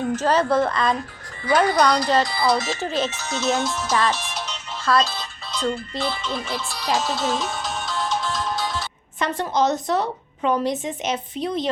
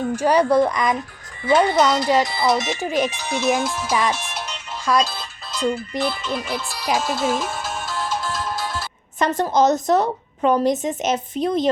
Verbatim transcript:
enjoyable and well-rounded auditory experience that's hard to beat in its category. Samsung also promises a few years